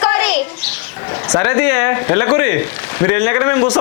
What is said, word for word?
Curry. సరే తీయే వెళ్ళకురి, మీరు వెళ్ళినాకనే మేము కూర్చోం.